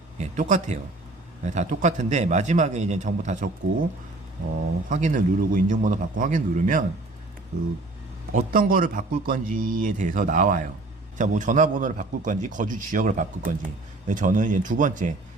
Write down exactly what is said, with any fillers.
예, 똑같아요. 다 똑같은데 마지막에 이제 정보 다 적고 어, 확인을 누르고 인증번호 받고 확인 누르면 그 어떤 거를 바꿀 건지에 대해서 나와요. 자, 뭐 전화번호를 바꿀 건지 거주 지역을 바꿀 건지. 저는 두 번째